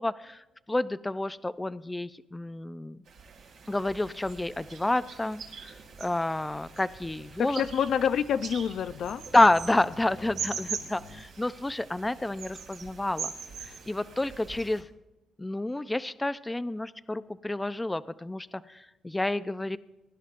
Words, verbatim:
вплоть до того, что он ей, м, говорил, в чём ей одеваться, а, как ей Как щас волосы модно говорить, абьюзер, да? Да, да, да, да, да, да, да. Но слушай, она этого не распознавала. И вот только через ну, я считаю, что я немножечко руку приложила, потому что я ей говори